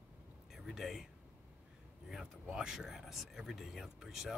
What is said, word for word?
every day. You're going to have to wash your ass every day. You're going to have to put yourself